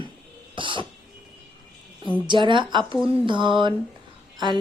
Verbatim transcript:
যারা আপন ধন